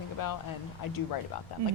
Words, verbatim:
think about, and I do write about them. Mm-hmm. Like